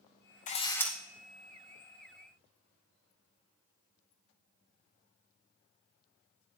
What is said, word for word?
(no speech)